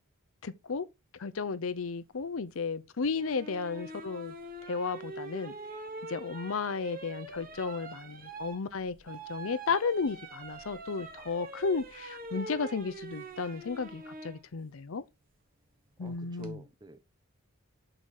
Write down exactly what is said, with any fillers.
듣고 결정을 내리고 이제 부인에 대한 서로 대화보다는 이제 엄마에 대한 결정을 많이 엄마의 결정에 따르는 일이 많아서 또 더 큰 문제가 생길 수도 있다는 생각이 갑자기 드는데요. 아 음. 그쵸. 네.